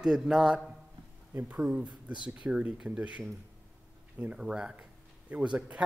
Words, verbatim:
did not improve the security condition in Iraq. It was a